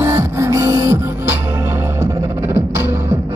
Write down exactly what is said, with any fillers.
(no speech)